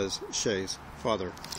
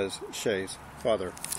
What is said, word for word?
as Shay's father.